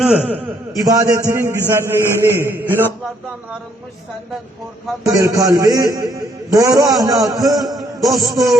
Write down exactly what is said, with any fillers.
ibadetinin güzelliğini, günahlardan arınmış senden korkan bir kalbi, doğru ahlakı, dost doğru